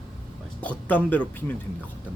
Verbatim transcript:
겉담배로 피면 됩니다. 겉담배.